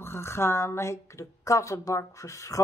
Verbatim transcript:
gegaan. Heb ik de kattenbak verschoten.